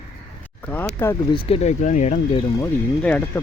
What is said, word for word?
காக்காவுக்கு biscuit வைக்கலான்னு இடம் தேடும் போது இந்த இடத்த